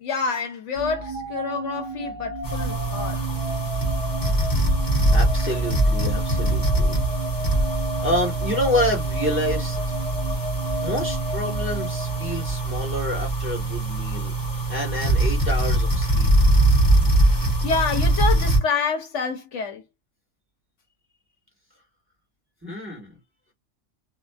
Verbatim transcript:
Yeah, and weird choreography but full heart. Absolutely, absolutely. Um, you know what I've realized? Most problems feel smaller after a good meal and, and eight hours of sleep. Yeah, you just describe self care. Hmm.